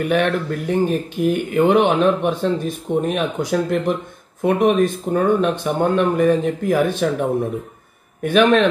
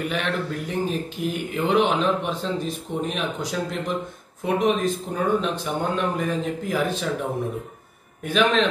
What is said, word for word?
పిల్లగాడు బిల్డింగ్ ఎక్కి ఎవరో అనర్ పర్సన్ తీసుకొని ఆ క్వశ్చన్ పేపర్ ఫోటో తీసుకున్నాడు, నాకు సంబంధం లేదని చెప్పి హరీష్ అంటా ఉన్నాడు. నిజమే